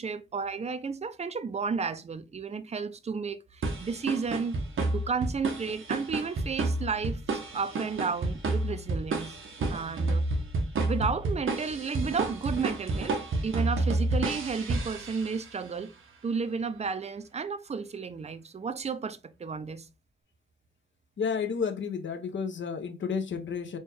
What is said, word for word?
friendship, or either I can say a friendship bond as well. Even it helps to make decision, to concentrate, and to even face life up and down with resilience. And uh, without mental, like without good mental health, even a physically healthy person may struggle to live in a balanced and a fulfilling life. So, what's your perspective on this? Yeah, I do agree with that because uh, in today's generation